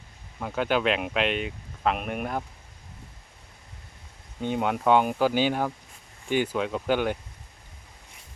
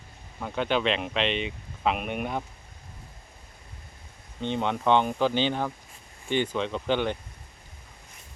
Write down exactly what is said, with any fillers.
มันก็จะแหว่งไปฝั่งหนึ่งนะครับมีหมอนทองต้นนี้นะครับที่สวยกว่าเพื่อนเลย